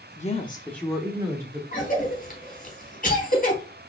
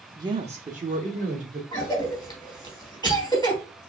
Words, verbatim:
Yes, but you are ignorant of the